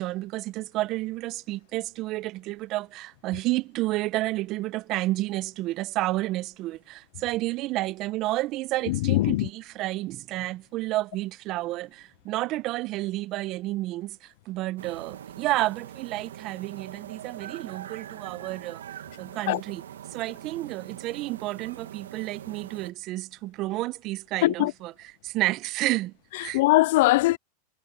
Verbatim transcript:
on, because it has got a little bit of sweetness to it, a little bit of uh, heat to it, and a little bit of tanginess to it, a sourness to it. So I really like, I mean, all these are extremely deep fried snack full of wheat flour. Not at all healthy by any means, but uh, yeah, but we like having it, and these are very local to our uh, uh, country. So I think uh, it's very important for people like me to exist who promotes these kind of uh, snacks. Yeah, so as